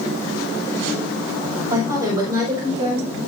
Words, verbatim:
Like, oh, there was neither confirmed.